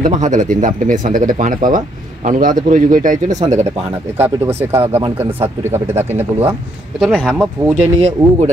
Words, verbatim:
දම හදලා තියෙනවා. අපිට මේ සඳකඩ පහන පවා අනුරාධපුර යුගයට අයිති වෙන සඳකඩ පහනක්. එක පිටුපස්සේ එක ගමන් කරන සත්තු ටික අපිට දකින්න පුළුවන්. ඒතර මේ හැම පූජනීය ඌ ගොඩ